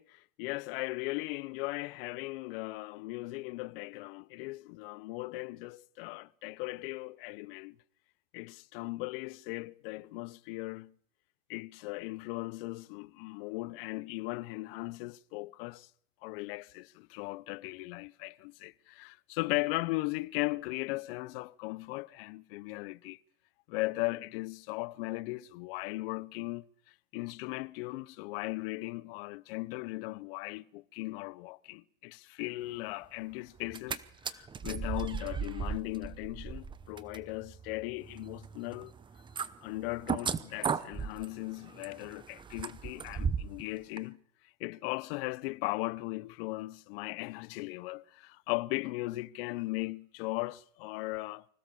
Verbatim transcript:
Yes, I really enjoy having uh, music in the background. It is uh, more than just a decorative element. It stumbly shapes the atmosphere. It uh, influences m- mood and even enhances focus or relaxation throughout the daily life, I can say. So, background music can create a sense of comfort and familiarity, whether it is soft melodies while working, instrument tunes while reading, or gentle rhythm while cooking or walking. It's fill uh, empty spaces without uh, demanding attention, provide a steady emotional undertones that enhances whether activity I'm engaged in. It also has the power to influence my energy level. Upbeat music can make chores or uh,